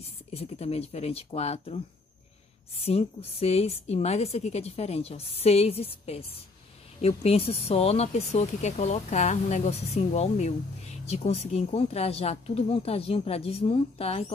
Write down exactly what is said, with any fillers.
Esse aqui também é diferente, quatro, cinco, seis e mais esse aqui que é diferente, ó, seis espécies. Eu penso só na pessoa que quer colocar um negócio assim igual o meu, de conseguir encontrar já tudo montadinho para desmontar e